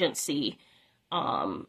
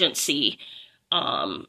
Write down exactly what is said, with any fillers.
agency um,